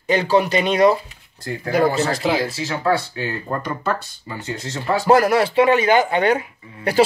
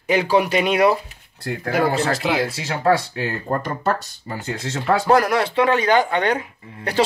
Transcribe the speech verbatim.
el contenido sí, de lo que nos trae. El Season Pass, eh, cuatro packs. Bueno, sí, el Season Pass. Bueno, no, esto en realidad, a ver, mm. esto